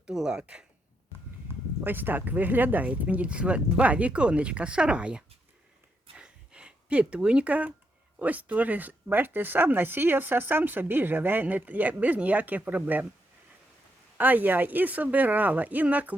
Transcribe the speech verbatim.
Лак. Ось так виглядає. Мені два віконечка сарая. Петунька. Ось теж, бачите, сам насіявся, сам собі живе, не, без ніяких проблем. А я і собирала, і наклала.